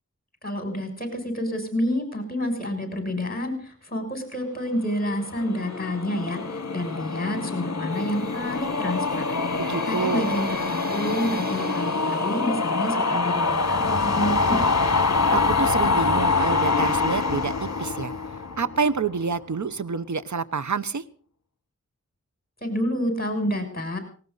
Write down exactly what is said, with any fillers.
Kalau udah cek ke situs resmi tapi masih ada perbedaan, fokus ke penjelasan datanya ya, dan lihat sumber mana yang paling transparan. Begitu. Ada bagian tertentu yang ingin kamu tahu, misalnya soal biaya data atau keunikan. Aku tuh sering bingung kalau data hasilnya beda tipis ya. Apa yang perlu dilihat dulu sebelum tidak salah paham sih? Cek dulu tahun data